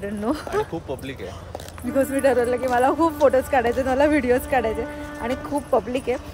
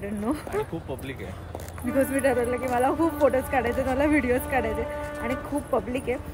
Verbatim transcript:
खूप पब्लिक आहे बिकॉज मी ठरवलं की मला खूप फोटोज काढायचे, मला व्हिडिओज काढायचे आणि खूप पब्लिक आहे.